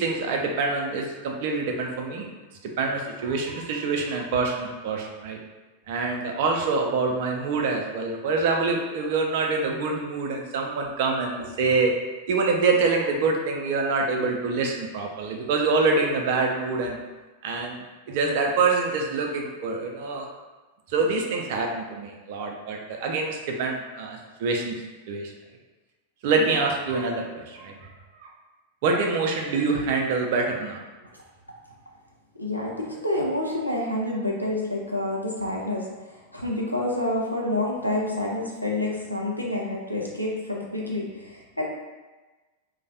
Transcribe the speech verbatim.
things I depend on is completely depend for me. It's depend on situation to situation and person to person, right? And also about my mood as well. For example, if, if you're not in a good mood and someone come and say, even if they're telling the good thing, you're not able to listen properly because you're already in a bad mood, and and it's just that person just looking for, you know. So these things happen to me a lot, but again, it's depend uh, situation to situation. Right? So let me ask you another question. Right? What emotion do you handle better now? Yeah, I think so the emotion I handle better is like uh, the sadness because uh, for a long time sadness felt like something I had to escape from quickly.